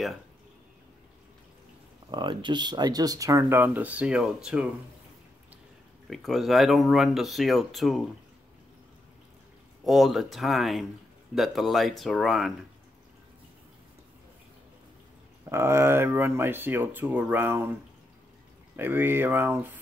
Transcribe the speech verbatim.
Yeah. Uh, just I just turned on the C O two because I don't run the C O two all the time that the lights are on. I run my C O two around maybe around